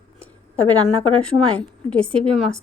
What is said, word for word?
তবে রান্না করার সময় রেসিপি মাস্ট